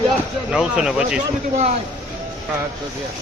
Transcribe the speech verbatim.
નવસો ને પચીસ.